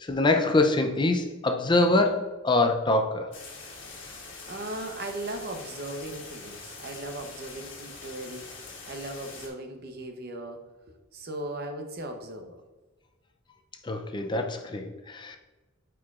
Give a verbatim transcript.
So the next question is observer or talker? Uh, I love observing things. I love observing people. I love observing behavior. So I would say observer. Okay, that's great.